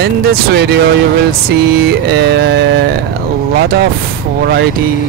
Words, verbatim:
In this video you will see a lot of variety